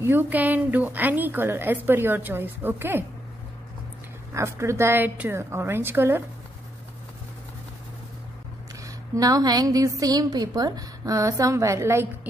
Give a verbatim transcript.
you can do any color as per your choice. Okay, after that uh, orange color. Now hang this same paper uh, somewhere, like